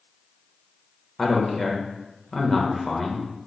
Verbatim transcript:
I don't care; I'm not refined.